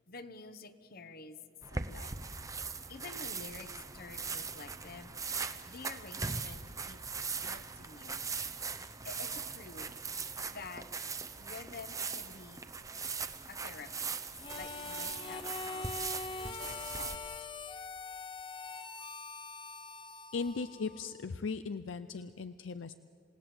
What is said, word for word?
The music carries style. Even when lyrics turn reflective, the arrangement keeps forcing you. It's a proof that rhythm can be a therapy, like most have a Indie keeps reinventing intimacy.